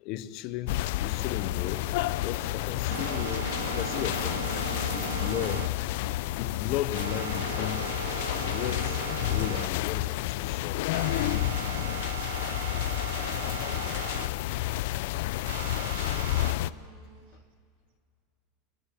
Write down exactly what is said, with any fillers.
It's chilling, it's chilling, bro. But I can see, you know, I can see your point. If law, if law the line between what's real and what's artificial,